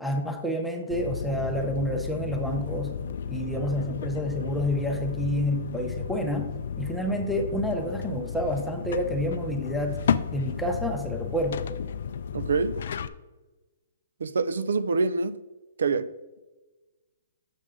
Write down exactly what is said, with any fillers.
Además que obviamente, o sea, la remuneración en los bancos y digamos en las empresas de seguros de viaje aquí en el país es buena. Y finalmente, una de las cosas que me gustaba bastante era que había movilidad de mi casa hasta el aeropuerto. Ok. Está, eso está súper bien, ¿no? ¿Qué había?